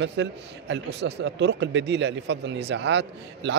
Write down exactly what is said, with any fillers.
مثل الطرق البديلة لفض النزاعات.